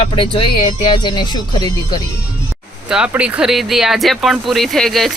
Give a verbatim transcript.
આપણે જોઈએ ત્યાં જઈને શું ખરીદી કરીએ. તો આપણી ખરીદી આજે પણ પૂરી થઈ ગઈ